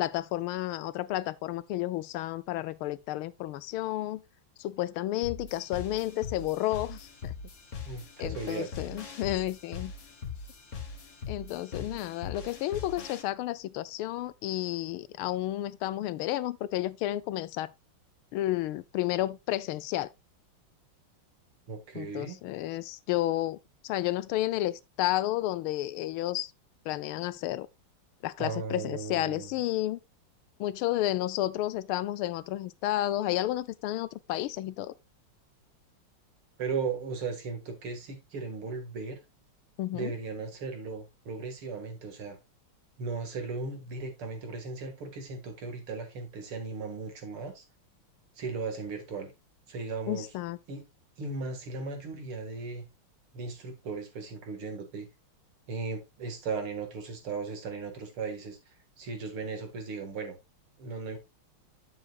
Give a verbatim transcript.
plataforma, otra plataforma que ellos usaban para recolectar la información, supuestamente y casualmente se borró. Entonces, sí. Entonces, nada, lo que estoy un poco estresada con la situación y aún estamos en veremos porque ellos quieren comenzar el primero presencial. Okay. Entonces, yo, o sea, yo no estoy en el estado donde ellos planean hacer las clases ah. presenciales. Sí, muchos de nosotros estábamos en otros estados, hay algunos que están en otros países y todo. Pero, o sea, siento que si quieren volver, uh-huh. deberían hacerlo progresivamente, o sea, no hacerlo directamente presencial porque siento que ahorita la gente se anima mucho más si lo hacen virtual. O sea, digamos, y, y más si la mayoría de, de instructores, pues incluyéndote, eh, están en otros estados, están en otros países, si ellos ven eso, pues digan, bueno, no, no,